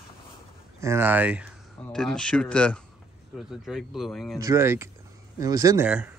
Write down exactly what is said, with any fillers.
and I didn't shoot the... There was a Drake blueing. And Drake. It was in there.